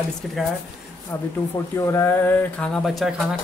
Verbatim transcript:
Biscuit खाया। अभी to forty हो रहा है, खाना बचा है, खाना